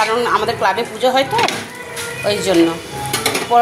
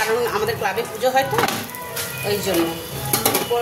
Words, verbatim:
কারণ আমাদের ক্লাবে পুজো হয় তো ওই জন্য।